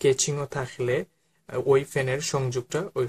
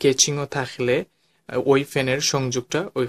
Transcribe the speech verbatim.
কেচিং ও থাকলে ওই ফ্যানের সংযোগটা ওই